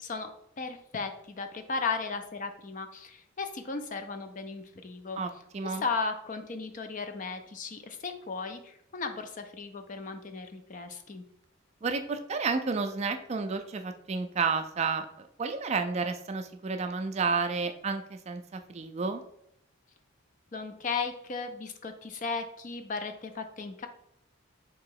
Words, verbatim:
sono perfetti da preparare la sera prima e si conservano bene in frigo. Ottimo. Usa contenitori ermetici e, se puoi, una borsa frigo per mantenerli freschi. Vorrei portare anche uno snack e un dolce fatto in casa. Quali merende restano sicure da mangiare anche senza frigo? Plum cake, biscotti secchi, barrette fatte in casa